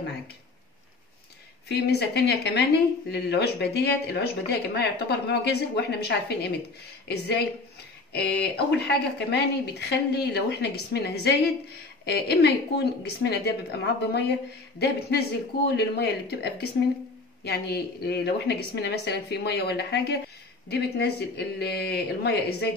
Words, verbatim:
معاكي. في ميزه تانية كمان للعشبه ديت، العشبه دي يا جماعه يعتبر معجزه واحنا مش عارفين قيمتها ازاي. آه اول حاجه كمان بتخلي لو احنا جسمنا زايد، آه اما يكون جسمنا ده بيبقى معبي ميه، ده بتنزل كل الميه اللي بتبقى في جسمنا. يعني لو احنا جسمنا مثلا في ميه ولا حاجه، دي بتنزل الميه الزايده